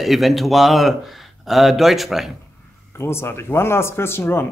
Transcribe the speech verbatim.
eventuell äh, Deutsch sprechen. Großartig. One last question, Ron.